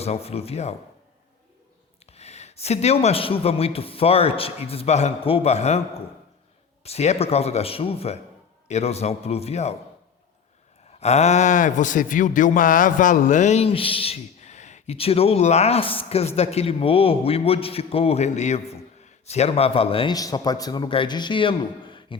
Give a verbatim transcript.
fluvial. Se deu uma chuva muito forte e desbarrancou o barranco, se é por causa da chuva, erosão pluvial. Ah, você viu, deu uma avalanche e tirou lascas daquele morro e modificou o relevo. Se era uma avalanche, só pode ser no lugar de gelo.